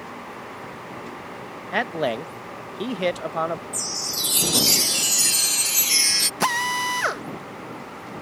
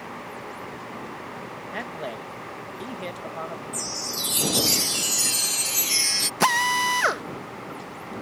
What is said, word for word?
At length, he hit upon a...